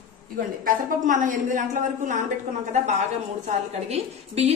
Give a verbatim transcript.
ఇదిగోండి పెసరపప్పు మనం ఎనిమిది గంటల వరకు నానబెట్టుకున్నాం కదా, బాగా మూడు సార్లు కడిగి బియ్యం